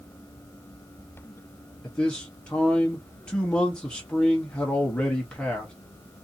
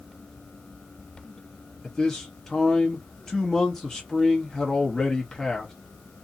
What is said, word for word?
At this time, two months of spring had already passed.